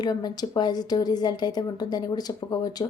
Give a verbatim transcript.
లో మంచి positive result అయితే ఉంటుందని కూడా చెప్పుకోవచ్చు.